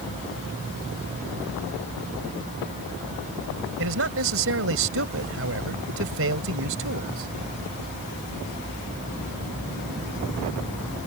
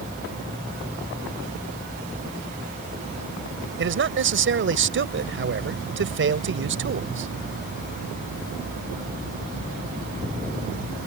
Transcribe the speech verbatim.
It is not necessarily stupid, however, to fail to use tools.